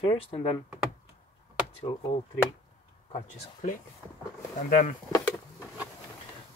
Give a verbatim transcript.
first, and then till all three catches click, and then